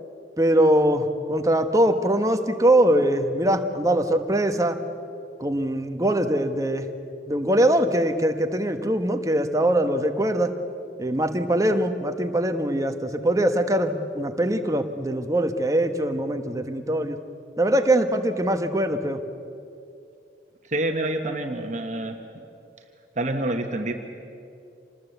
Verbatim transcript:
pero contra todo pronóstico, eh, mira, han dado la sorpresa con goles de, de, de un goleador que, que, que tenía el club, ¿no? Que hasta ahora lo recuerda, eh, Martín Palermo, Martín Palermo, y hasta se podría sacar una película de los goles que ha hecho en momentos definitorios. La verdad que es el partido que más recuerdo, creo. Sí, mira, yo también, eh, tal vez no lo he visto en vivo,